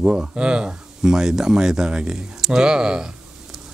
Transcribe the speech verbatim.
Go. Maida maida lagi. Ah.